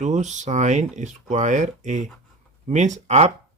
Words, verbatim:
to sine square A means आप